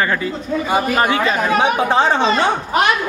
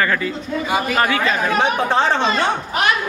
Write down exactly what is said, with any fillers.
घटी अभी क्या मैं बता रहा हूँ ना।